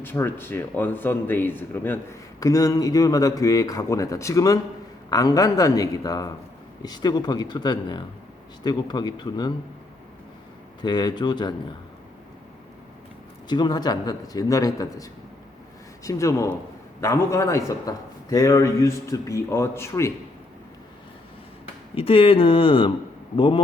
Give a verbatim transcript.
church on Sundays. 그러면 그는 일요일마다 교회에 가곤 했다. 지금은 안 간다는 얘기다. 시대 곱하기 투 닿냐? 시대 곱하기 투는 대조자냐? 지금은 하지 않는다. 옛날에 했단다. 지금. 심지어 뭐 나무가 하나 있었다. There used to be a tree. 이때는 뭐뭐